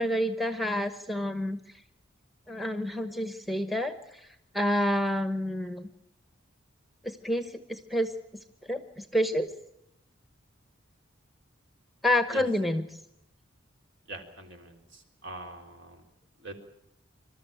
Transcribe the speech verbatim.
Margarita has some, um, how to say that? Um, species, species, species? Uh, Yes. condiments. Yeah, condiments. Um, let